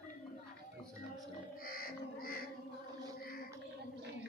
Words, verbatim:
Salam, salam.